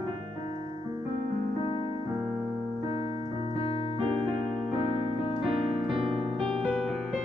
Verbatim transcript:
(no speech)